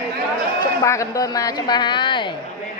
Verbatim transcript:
chấm ba cần đôi mà chấm ba hai